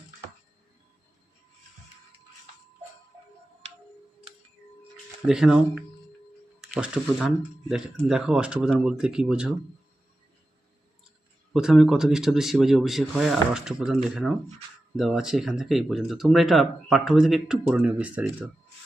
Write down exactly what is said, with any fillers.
দেখে নাও অষ্টপ্রধান। দেখো অষ্টপ্রধান বলতে কি বোঝো। প্রথমে কত খ্রিস্টাব্দে শিবাজি অভিষেক হয় আর অষ্টপ্রধান দেখে নাও দেওয়া আছে এখান থেকে এই পর্যন্ত। তোমরা এটা পাঠ্যবই থেকে একটু পড়ে নিও বিস্তারিত।